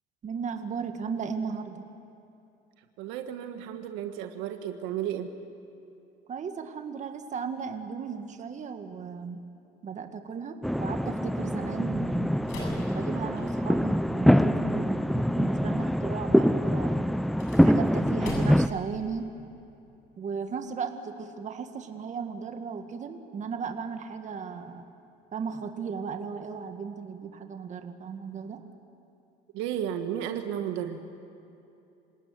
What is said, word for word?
منا، اخبارك؟ عامله ايه النهارده؟ والله تمام الحمد لله. انتي اخبارك ايه؟ بتعملي ايه؟ كويسه الحمد لله. لسه عامله اندومي من شويه وبدات اكلها وقعدت افتكر زمان كنت بجيبها من الفرن وكان بالنسبه لنا اختراع بقى اللي هو حاجه تكفيها كده في ثواني. وفي نفس الوقت كنت بحس عشان هي مضره وكده ان انا بقى بعمل حاجه فاهمه خطيره بقى، اللي هو اوعى البنت اللي تجيب حاجه مضره، فاهمه الجو ده. ليه يعني؟ مين قالك انها مضرة؟